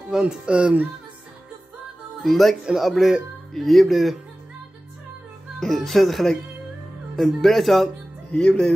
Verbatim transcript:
Want um, like en abonneer hier beneden. En zet gelijk een belletje aan hier beneden.